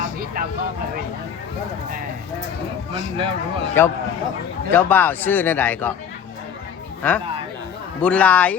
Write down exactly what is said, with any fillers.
พิษเราชอบเลยมันแล้วรู้อะไรเจ้าเจ้าบ่าวชื่อในใดก็ฮะบุญหลาย